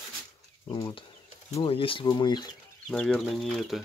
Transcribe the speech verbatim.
Вот. Ну, а если бы мы их, наверное, не это...